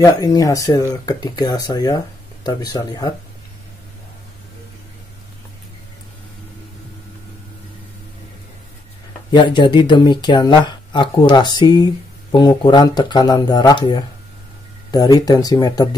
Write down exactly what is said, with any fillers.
Ya, ini hasil ketiga saya, kita bisa lihat. Ya, jadi demikianlah akurasi pengukuran tekanan darah ya dari tensimeter